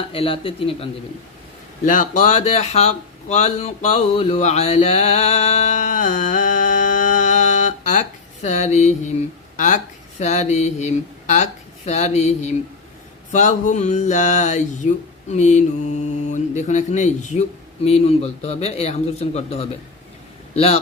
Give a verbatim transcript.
এলাতে তিনে টান দেবেন। লাকাদ হাক্কাল কাউলু আলা আকসারিহিম আকসারিহিম আকসারিহিম ফাহুম লা ইউমিনুন। দেখুন এখানে ইউমিনুন বলতে হবে, এই হামজা উচ্চারণ করতে হবে।